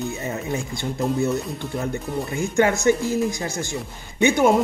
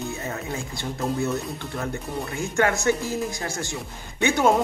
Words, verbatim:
en la descripción está un video, un tutorial de cómo registrarse e iniciar sesión. Listo, vamos